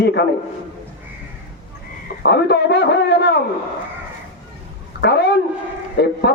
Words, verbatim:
এখানে আমি তো অবাক হয়ে গেলাম, কারণ এই